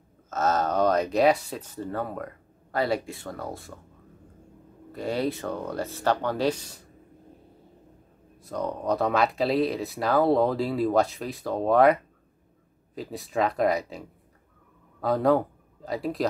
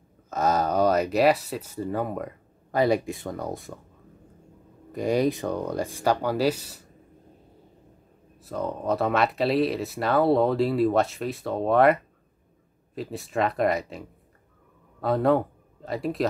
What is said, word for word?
Uh, oh, I guess it's the number. I like this one also. Okay, so let's stop on this. So automatically it is now loading the watch face to our fitness tracker, I think. Oh no, I think you